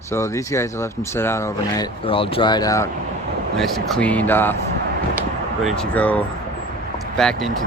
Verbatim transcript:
So these guys, I left them set out overnight. They're all dried out, nice and cleaned off, ready to go back into